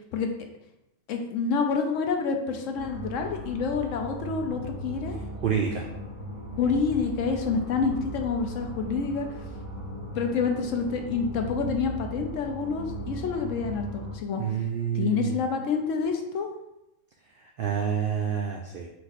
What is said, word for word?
Porque eh, eh, no me acuerdo cómo era, pero es persona natural y luego la otro, lo otro que era... Jurídica. Jurídica, eso, no estaban inscritas como personas jurídicas. Prácticamente solo te, y tampoco tenían patente algunos, y eso es lo que pedían harto. Así como, mm. ¿tienes la patente de esto? Ah, sí.